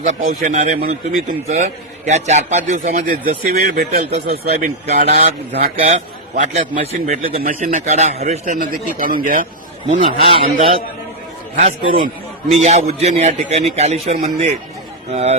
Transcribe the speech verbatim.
पाऊस येणार आहे म्हणून तुम्ही तुमचं या चार पाच दिवसामध्ये जशी वेळ भेटेल तसं सोयाबीन काढा, झाका, वाटल्यात मशीन भेटले तर मशीननं काढा, हार्वेस्टरनं देखील काढून घ्या. म्हणून हा अंदाज खास करून मी या उज्जैन या ठिकाणी कालेश्वर मंदिर